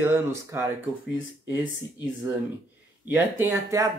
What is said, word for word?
anos, cara, que eu fiz esse exame. E aí tem até a